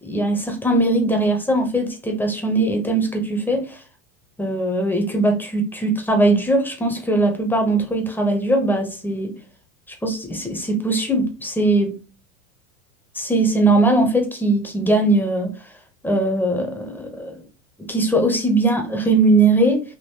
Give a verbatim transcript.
il y a un certain mérite derrière ça, en fait, si tu es passionné et t'aimes ce que tu fais, euh, et que bah, tu, tu travailles dur, je pense que la plupart d'entre eux, ils travaillent dur, bah, c'est, je pense que c'est c'est possible, c'est c'est c'est normal, en fait, qu'ils qu'ils gagnent, euh, euh, qu'ils soient aussi bien rémunérés